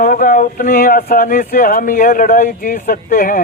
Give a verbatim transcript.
होगा उतनी ही आसानी से हम यह लड़ाई जीत सकते हैं।